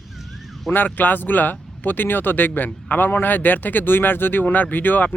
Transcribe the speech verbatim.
ওনার ক্লাসগুলা প্রতিনিয়ত দেখবেন। আমার মনে হয় দেড় থেকে দুই মাস যদি ওনার ভিডিও আপনি